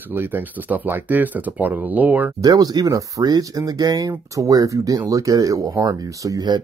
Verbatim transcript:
basically thanks to stuff like this. That's a part of the lore. There was even a fridge in the game to where if you didn't look at it, it will harm you. So you had